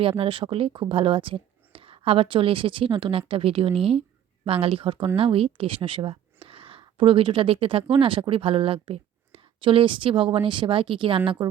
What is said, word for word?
আপনারা সকলেই খুব ভালো আছেন। আবার চলে এসেছি নতুন একটা ভিডিও নিয়ে, বাঙালি ঘরকন্যা উইথ কৃষ্ণ সেবা। পুরো ভিডিওটা দেখতে থাকুন, আশা করি ভালো লাগবে। চলে এসেছি ভগবানের সেবায় কী কী রান্না করব